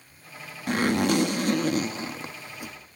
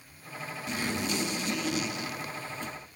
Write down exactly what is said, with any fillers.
(no speech)